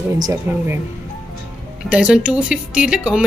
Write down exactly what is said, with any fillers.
Instagram game. There's on two fifty like